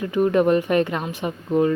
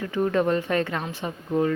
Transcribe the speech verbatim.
two hundred fifty-five grams of gold.